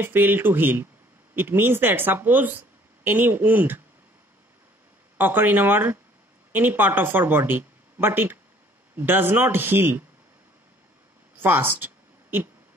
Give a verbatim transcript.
fail to heal. It means that suppose any wound occur in our any part of our body, but it does not heal fast. It